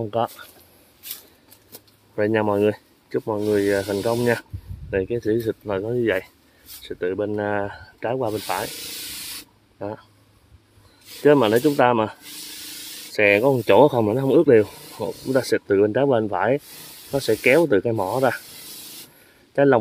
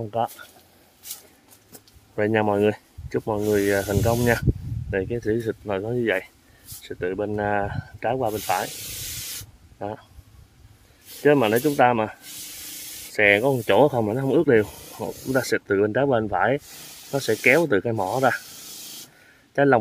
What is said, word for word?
Không có. Vậy nha mọi người, chúc mọi người thành công nha. Đây cái thủy xịt là nó như vậy, xịt từ bên uh, trái qua bên phải đó. Chứ mà nếu chúng ta mà xè có một chỗ không mà nó không ướt đều, chúng ta xịt từ bên trái qua bên phải nó sẽ kéo từ cái mỏ ra. Cái lòng